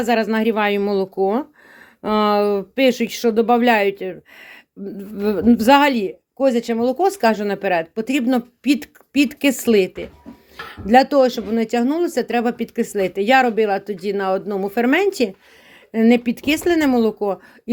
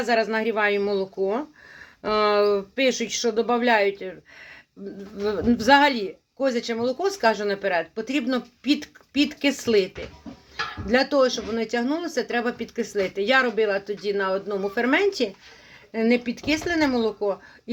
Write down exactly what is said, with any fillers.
Зараз нагріваю молоко. Пишуть, що додають, взагалі, козяче молоко, скажу наперед, потрібно під, підкислити. Для того, щоб воно тягнулося, треба підкислити. Я робила тоді на одному ферменті непідкислене молоко.